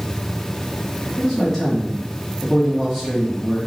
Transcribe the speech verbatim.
Here's my time avoiding Wall Street and work.